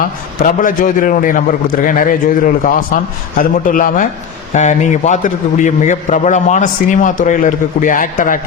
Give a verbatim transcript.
பிரபல ஜோதிடனுடைய நம்பர் கொடுத்துருக்கேன். நிறைய ஜோதிடர்களுக்கு ஆசான். அது மட்டும் இல்லாமல் நீங்கள் பார்த்துட்டு இருக்கக்கூடிய மிக பிரபலமான சினிமா துறையில் இருக்கக்கூடிய ஆக்டர் ஆக்டர்